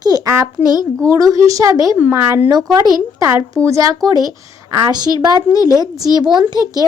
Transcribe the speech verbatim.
কি আপনি গুরু হিসাবে মান্য করেন, তার পূজা করে আশীর্বাদ নিলে জীবন থেকে